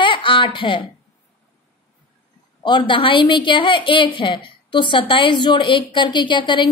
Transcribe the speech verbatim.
है आठ है और दहाई में क्या है एक है, तो सत्ताईस जोड़ एक करके क्या करेंगे